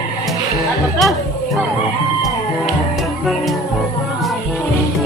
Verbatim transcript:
Ano ka?